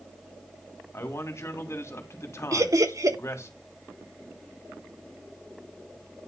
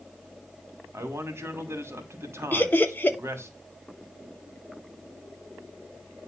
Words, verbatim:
I want a journal that is up to the times, progressive.